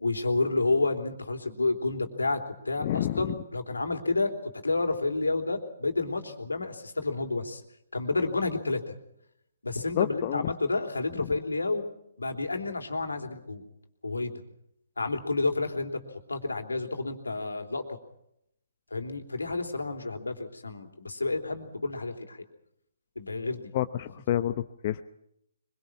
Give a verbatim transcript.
ويشاور له هو ان انت خلاص الجون ده بتاعك وبتاع. اصلا لو كان عمل كده كنت هتلاقي رافائيل لياو ده بقيه الماتش وبيعمل اسيستات لرونالدو، بس كان بدل الجون هيجيب ثلاثه. بس انت اللي انت عملته ده خليت رافائيل لياو بقى بيأنن عشان هو انا عايز اجيب جول. هو ايه ده؟ اعمل كل ده وفي الاخر انت تحطها كده على الجهاز وتاخد انت لقطه، فاهمني؟ فدي حاجه الصراحه مش بحبها في كريستيانو رونالدو، بس بقيت بحب كل حاجه فيه الحقيقه. يبقى غير دي هو كشخصيه برضه كويسه.